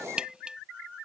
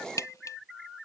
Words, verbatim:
(no speech)